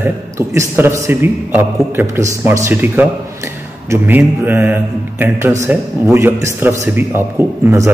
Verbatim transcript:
है। तो इस तरफ से भी आपको कैपिटल स्मार्ट सिटी का जो मेन एंट्रेंस है वो इस तरफ से भी आपको नजर